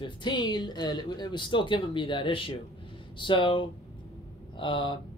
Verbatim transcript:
fifteen, and it, it was still giving me that issue. So uh,